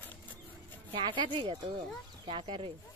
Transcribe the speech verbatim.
क्या कर रही है तू? क्या कर रही?